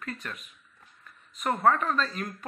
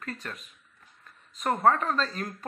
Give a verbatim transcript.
features. So what are the important